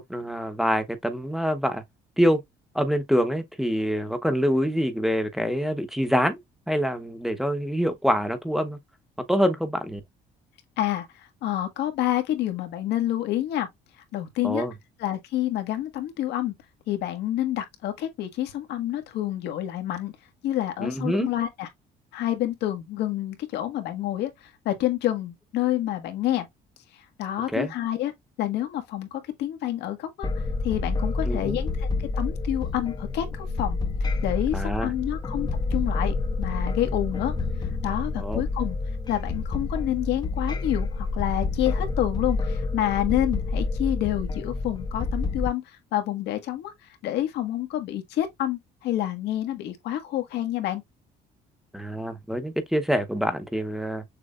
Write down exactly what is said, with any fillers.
ờ, vài cái tấm, ơ, vải tiêu âm lên tường ấy, thì có cần lưu ý gì về cái vị trí dán, hay là để cho cái hiệu quả nó thu âm nó nó tốt hơn không bạn nhỉ? À, ờ, có ba cái điều mà bạn nên lưu ý nha. Đầu tiên á, Ồ, là khi mà gắn tấm tiêu âm thì bạn nên đặt ở các vị trí sóng âm nó thường dội lại mạnh, như là ở ừm sau lưng hứm, loa nè, hai bên tường gần cái chỗ mà bạn ngồi á, và trên trần nơi mà bạn nghe. ô Đó, kê, thứ hai á, là nếu mà phòng có cái tiếng vang ở góc á, thì bạn cũng có ừm thể hứm, dán thêm cái tấm tiêu âm ở các góc phòng để sóng à, âm nó không tập trung lại mà gây ồn nữa. Đó, và ồ, cuối cùng là bạn không có nên dán quá nhiều hoặc là che hết tường luôn, mà nên hãy chia đều giữa vùng có tấm tiêu âm và vùng để trống á, để phòng không có bị chết âm hay là nghe nó bị quá khô khan nha bạn. à, với những cái chia sẻ của bạn thì, ờ